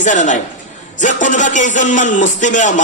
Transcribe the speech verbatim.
জানা নাই যে কোনোবা কেইজনমান মুছলিমে